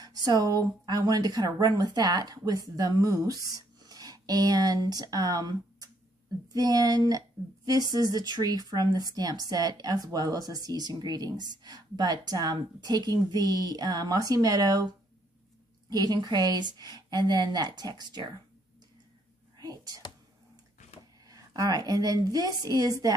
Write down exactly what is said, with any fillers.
So I wanted to kind of run with that with the moose. And um, then this is the tree from the stamp set, as well as the Season Greetings. But um, taking the uh, Mossy Meadow, Cajun Craze, and then that texture. Right. All right, and then this is that